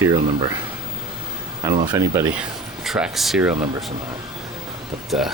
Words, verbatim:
serial number. I don't know if anybody tracks serial numbers or not, but uh,